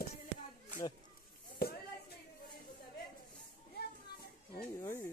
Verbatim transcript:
Oi, oi.